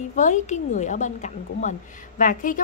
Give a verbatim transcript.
với cái người ở bên cạnh của mình. Và khi các